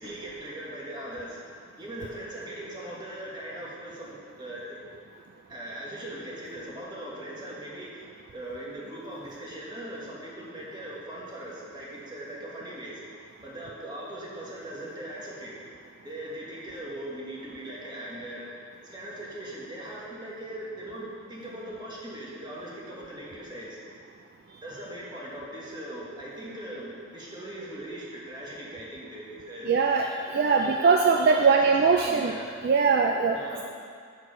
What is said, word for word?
take it triggered by the others. Even the friends are getting some of the kind of some, uh, uh, as usual we can see that some of the friends are maybe uh, in the group of discussion, uh, some people make a fun for us, like it's uh, like a funny ways, but the opposite person doesn't uh, accept it. They, they think, uh, oh, we need to be like, and uh, it's kind of situation. They have to like, uh, they don't think about the positive ways, they always think about the negative sides. That's the main point of this. Uh, I think uh, this story is very tragic. I think it's, uh, Yeah, yeah, because of that one emotion. Yeah, yeah. yeah.